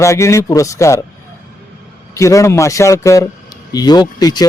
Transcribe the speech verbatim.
रागिणी पुरस्कार किरण माशाळकर योग टीचर